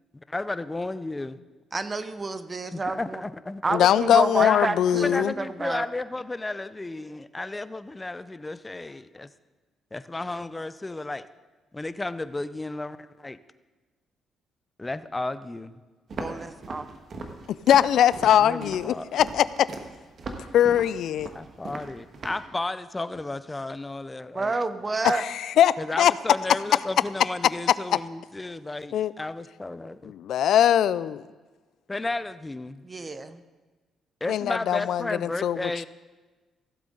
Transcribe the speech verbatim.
I was about to go on you. I know you was, bitch. I Don't go on, boo. I live for Penelope. I live for Penelope the Shade. That's that's my homegirl too. Like when it comes to Boogie and Lauren, like let's argue. Oh, let's argue. Not let's argue. Period. I farted. I farted talking about y'all and all that. Bro, what? Because I was so nervous. I thought Penelope wanted to get into it with me too. Like I was so nervous. Bro. Penelope. Yeah. It's my best friend's birthday.